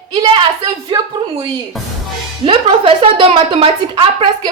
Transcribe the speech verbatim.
Il est assez vieux pour mourir. Le professeur de mathématiques a presque